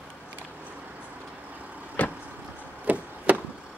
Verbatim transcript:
(no speech)